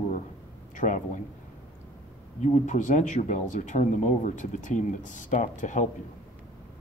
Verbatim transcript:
were traveling, you would present your bells or turn them over to the team that stopped to help you.